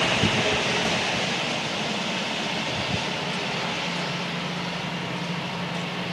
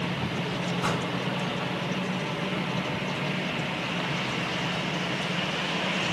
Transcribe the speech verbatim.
(no speech)